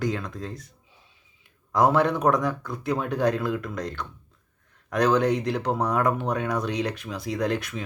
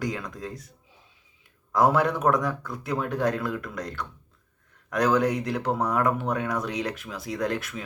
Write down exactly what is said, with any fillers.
ചെയ്യണത് ഗൈസ്. അവന്മാരൊന്ന് കുടഞ്ഞാൽ കൃത്യമായിട്ട് കാര്യങ്ങൾ കിട്ടുന്നുണ്ടായിരിക്കും. അതേപോലെ ഇതിലിപ്പോൾ മാഡം എന്ന് പറയുന്ന ശ്രീലക്ഷ്മിയോ സീതാലക്ഷ്മിയോ